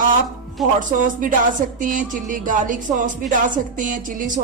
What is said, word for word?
आप hot sauce भी डाल सकते हैं, चिल्ली गार्लिक सॉस भी डाल सकते हैं, चिल्ली सॉस